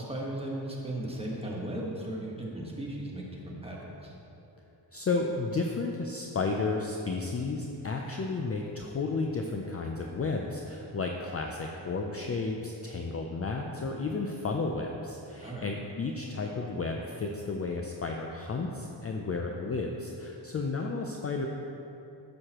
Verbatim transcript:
spider was able to spin the same kind of webs, or do different species make different patterns? So different spider species actually make totally different kinds of webs, like classic orb shapes, tangled mats, or even funnel webs. And each type of web fits the way a spider hunts and where it lives. So not all spider